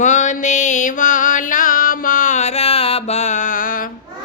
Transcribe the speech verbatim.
મને વાલા મારા બા